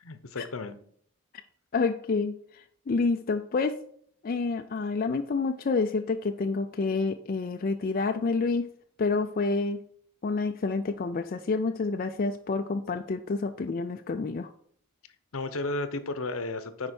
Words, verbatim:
Exactamente. Ok, listo. Pues, eh, ay, lamento mucho decirte que tengo que eh, retirarme, Luis, pero fue una excelente conversación. Muchas gracias por compartir tus opiniones conmigo. No, muchas gracias a ti por eh, aceptar